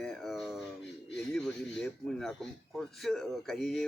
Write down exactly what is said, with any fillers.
എല്ലുപൊടി വേപ്പും നാക്കും കുറച്ച് കരിയില